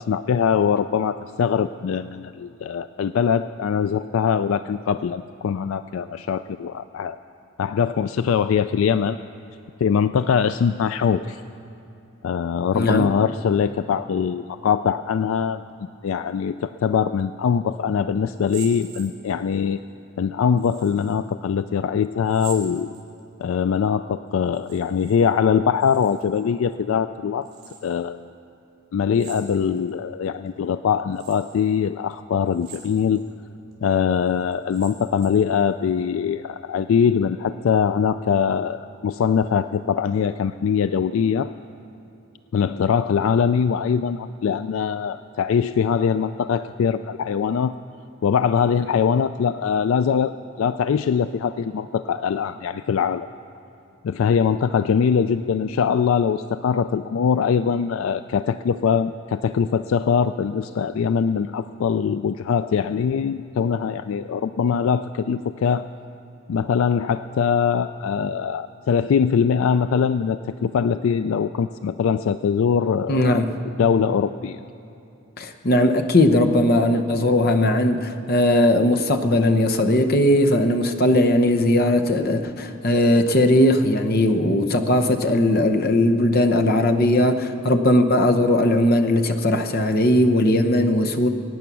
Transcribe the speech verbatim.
تسمع بها وربما تستغرب من ال- البلد. أنا زرتها ولكن قبل أن تكون هناك مشاكل وأحداث مؤسفة، وهي في اليمن في منطقة اسمها حوف. آه، نعم. ربما أرسل لك بعض المقاطع عنها، يعني تعتبر من أنظف، أنا بالنسبة لي من يعني من أنظف المناطق التي رأيتها، ومناطق يعني هي على البحر وجبلية في ذات الوقت، آه، مليئة بال يعني بالغطاء النباتي الأخضر الجميل. آه، المنطقة مليئة بعديد من، حتى هناك مصنفة طبعا هي كمحمية دولية من التراث العالمي، وأيضا لأن تعيش في هذه المنطقة كثير من الحيوانات، وبعض هذه الحيوانات لا, لا زالت لا تعيش إلا في هذه المنطقة الآن يعني في العالم. فهي منطقة جميلة جدا. إن شاء الله لو استقرت الأمور، أيضا كتكلفة كتكلفة سفر بالنسبة لليمن من أفضل الوجهات، يعني كونها يعني ربما لا تكلفك مثلا حتى ثلاثين بالمئة مثلا من التكلفة التي لو كنت مثلا ستزور نعم. دولة أوروبية. نعم أكيد، ربما نزورها معا آه، مستقبلا يا صديقي. فأنا متطلع يعني زيارة آه، تاريخ يعني وثقافة ال- ال- البلدان العربية. ربما أزور العمان التي اقترحتها علي، واليمن وسوريا